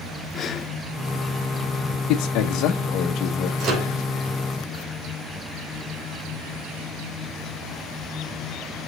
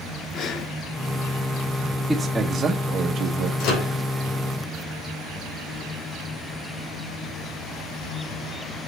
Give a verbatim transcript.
its exact origin.